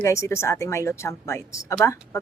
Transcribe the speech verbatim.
Guys, ito sa ating Milo Champ Bites. Aba, pag